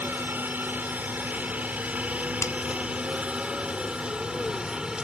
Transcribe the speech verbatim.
(no speech)